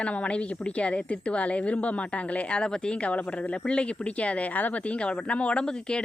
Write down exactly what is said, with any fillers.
நம்ம மனைவிக்கு பிடிக்காதே, திட்டுவாளே, விரும்ப மாட்டாங்களே, அதை பற்றியும் கவலைப்படுறதில்ல. பிள்ளைக்கு பிடிக்காதே, அதை பற்றியும் கவலைப்பட நம்ம உடம்புக்கு கேடு